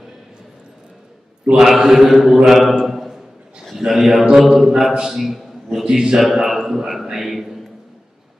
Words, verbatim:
Doakeun urang riyadhatun nafsi mujizat Al-Qur'an ayeuna.